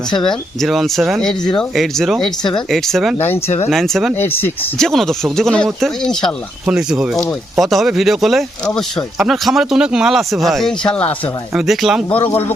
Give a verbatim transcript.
Seven zero one seven eight zero eight zero eight seven eight seven nine seven nine seven eight six. যে কোনো দর্শক যে কোনো মুহূর্তে ইনশাআল্লাহ ফোন রিসিভ হবে, কথা হবে ভিডিও কলে অবশ্যই। আপনার খামারে তো অনেক মাল আছে ভাই, ইনশাআল্লাহ আছে ভাই, আমি দেখলাম বড় গল্প